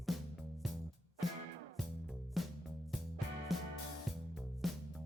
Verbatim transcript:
(no speech)